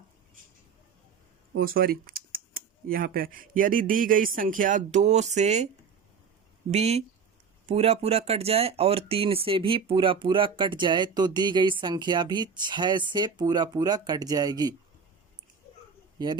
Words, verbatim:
ओ sorry यहाँ पे, यदि दी गई संख्या दो से भी पूरा पूरा कट जाए और तीन से भी पूरा पूरा कट जाए तो दी गई संख्या भी छः से पूरा पूरा कट जाएगी। यदि